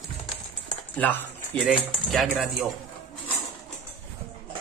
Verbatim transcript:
ला ये देख क्या गिरा दियो।